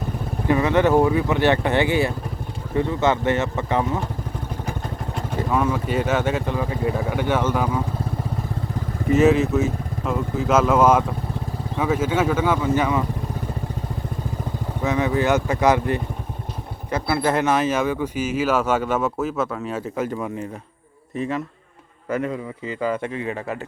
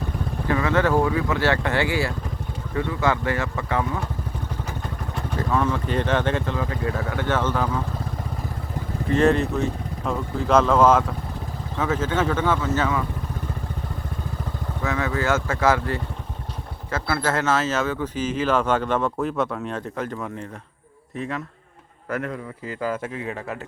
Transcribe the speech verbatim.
ਜਿਵੇਂ ਕਹਿੰਦੇ ਹੋਰ ਵੀ ਪ੍ਰੋਜੈਕਟ ਹੈਗੇ ਆ ਸ਼ੁਰੂ ਕਰਦੇ ਆਪਾਂ ਕੰਮ। ਤੇ ਹੁਣ ਮੈਂ ਖੇਤ ਆ ਤੇ ਚਲੋ ਕਿ ਗੇੜਾ ਕੱਢ ਚੱਲਦਾ ਵਾ ਫੇਰ ਹੀ ਕੋਈ ਕੋਈ ਗੱਲਬਾਤ ਕਿਉਂਕਿ ਛੁੱਟੀਆਂ ਛੁੱਟੀਆਂ ਪਈਆਂ ਵਾ ਐਵੇਂ ਕੋਈ ਹਾਲਤ ਕਰ ਜੇ ਚੱਕਣ ਚਾਹੇ ਨਾ ਹੀ ਆਵੇ ਕੋਈ ਸੀਖ ਹੀ ਲਾ ਸਕਦਾ ਵਾ ਕੋਈ ਪਤਾ ਨਹੀਂ ਅੱਜ ਕੱਲ੍ਹ ਜ਼ਮਾਨੇ ਦਾ। ਠੀਕ ਆ ਨਾ ਕਹਿੰਦੇ ਫਿਰ ਮੈਂ ਖੇਤ ਆਇਆ ਸੀ ਕਿ ਗੇੜਾ ਕੱਢ